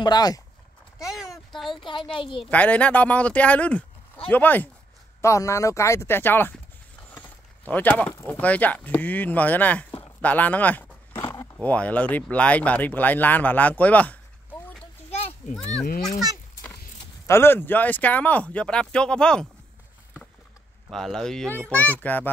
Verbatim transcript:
rồi cái đây nè đo mang tụi hai lươn vô bay toàn là nó cái tụi cháu là thôi chắc ok chắc mở cho nè đã lan nó rồi ôi là rip line bà rip line lan và lan cuối bao tới lươn giờ scam không giờ đạp chốt không và lời phong thực